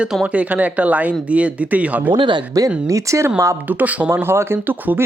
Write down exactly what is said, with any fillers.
তোমাকে এখানে একটা লাইন দিয়ে দিতেই হবে। মনে রাখবে নিচের মাপ দুটো সমান হওয়া কিন্তু খুবই